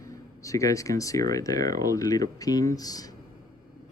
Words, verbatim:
So you guys can see right there all the little pins.